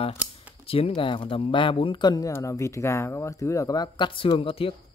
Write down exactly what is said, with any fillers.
chiến gà khoảng tầm ba bốn cân là vịt gà các bác thứ là các bác cắt xương các thiết